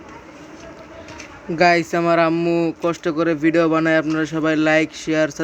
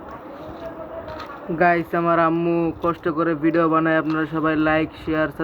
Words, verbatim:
guys আমার আম্মু কষ্ট করে ভিডিও বানায়, আপনারা সবাই লাইক শেয়ার